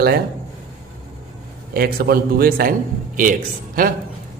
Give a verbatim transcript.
X upon to A sign A x है ना।